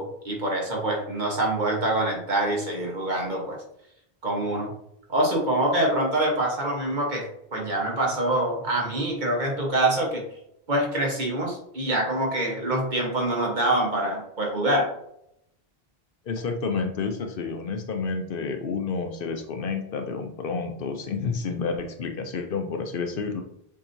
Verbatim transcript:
y por eso pues no se han vuelto a conectar y seguir jugando pues con uno. O supongo que de pronto le pasa lo mismo que pues ya me pasó a mí, creo que en tu caso, que pues crecimos y ya como que los tiempos no nos daban para pues jugar. Exactamente, es así. Honestamente, uno se desconecta de un pronto sin, sin dar explicación, por así decirlo.